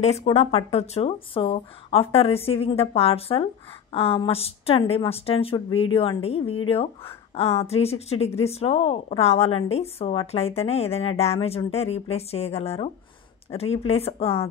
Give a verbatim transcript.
Days కూడా పట్టొచ్చు. So after receiving the parcel must అండి, మస్ట్ అండ్ షుడ్ వీడియో అండి. వీడియో త్రీ సిక్స్టీ డిగ్రీస్లో రావాలండి. సో అట్లయితేనే ఏదైనా డ్యామేజ్ ఉంటే రీప్లేస్ చేయగలరు. రీప్లేస్